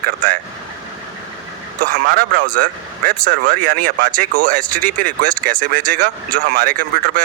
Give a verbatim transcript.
करता है। तो हमारा ब्राउज़र वेब सर्वर यानी अपाचे को H T T P request कैसे भेजेगा जो हमारे कंप्यूटर पर